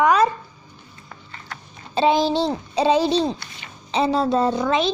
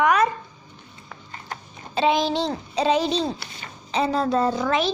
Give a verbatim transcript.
are raining riding another ride